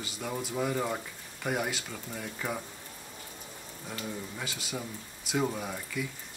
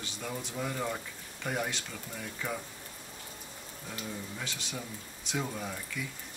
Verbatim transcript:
Daudz vairāk tajā izpratnē, ka mēs esam cilvēki,